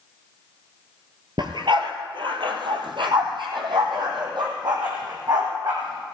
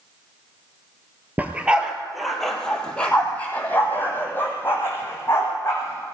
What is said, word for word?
(no speech)